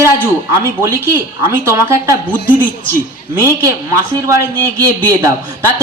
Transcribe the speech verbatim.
রাজু, আমি বলি কি, আমি তোমাকে একটা বুদ্ধি দিচ্ছি, মেয়েকে মাসির বাড়ি নিয়ে গিয়ে বিয়ে দাও, তাতে